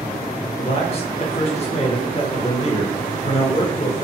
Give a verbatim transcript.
Blacks, at first dismayed, affected their leader, went out work